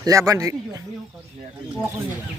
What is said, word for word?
લે પણ